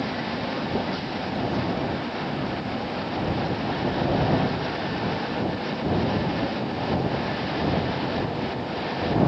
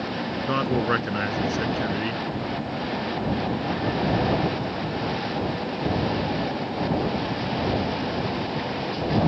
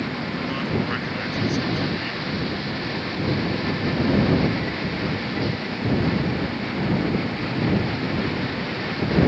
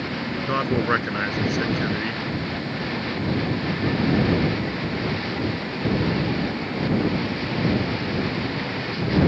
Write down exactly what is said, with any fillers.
Doc will recognize it, said Kennedy.